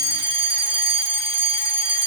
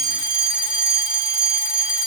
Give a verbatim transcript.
(no speech)